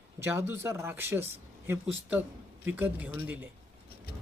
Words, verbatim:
जादूचा राक्षस हे पुस्तक विकत घेऊन दिले.